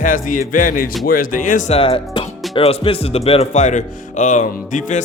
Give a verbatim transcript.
has the advantage, whereas the inside, Errol Spence is the better fighter. Um, defense.